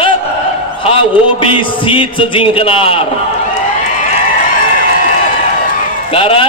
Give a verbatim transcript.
हा ओबीसीच जिंकणार. कारण